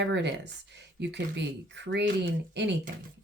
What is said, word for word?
whatever it is. You could be creating anything.